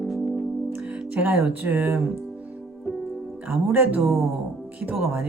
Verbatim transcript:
제가 요즘 아무래도 기도가 많이